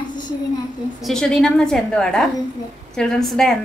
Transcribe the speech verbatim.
ശിശുദിനം എന്ന് വെച്ചാൽ എന്തുവാടാ? Children's day